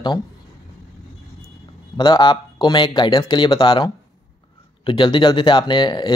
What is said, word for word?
हूँ, मतलब आपको मैं एक गाइडेंस के लिए बता रहा हूँ, तो जल्दी जल्दी से आपने